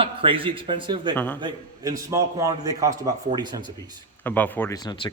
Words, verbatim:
Not crazy expensive. They, uh-huh. they, in small quantity, they cost about forty cents a piece. About forty cents a